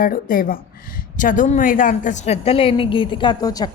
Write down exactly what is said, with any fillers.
దేవ. చదువు మీద అంత శ్రద్ధ లేని గీతికతో చక్క